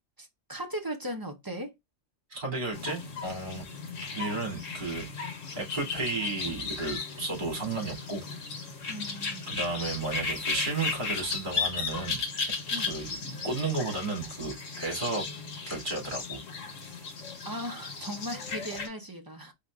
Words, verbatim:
카드 결제는 어때? 카드 결제? 어, 얘는 그 애플페이를 써도 상관이 없고, 그 다음에 만약에 그 실물 카드를 쓴다고 하면은 그 꽂는 거보다는 그 배서 결제하더라고. 아, 정말 되게 옛날식이다.